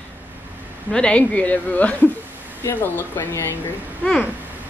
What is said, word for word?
I'm not angry at everyone. You have a look when you're angry. Hmm.